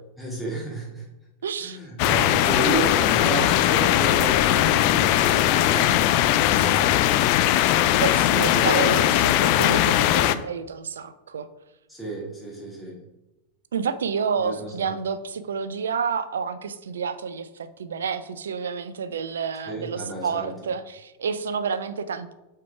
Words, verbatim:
Sí. Sí, Beh, sì, sicuramente aiuta un sacco. sì, sì, sì, sì, Infatti mi io aiuta un sacco. studiando psicologia ho anche studiato gli effetti benefici ovviamente del Sì, dello eh beh, certo. sport e sono veramente tanti